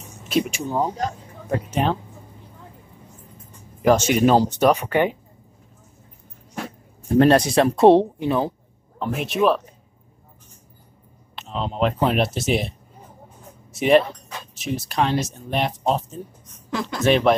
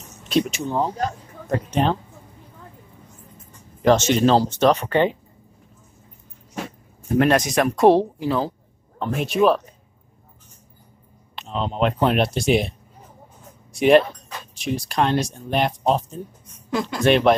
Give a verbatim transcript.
keep it too long. Break it down. Y'all see the normal stuff, okay? The minute I see something cool, you know, I'm gonna hit you up. Oh, my wife pointed out this here. See that? Choose kindness and laugh often. Because everybody